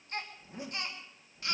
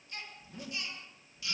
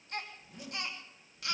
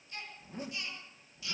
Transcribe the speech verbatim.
(no speech)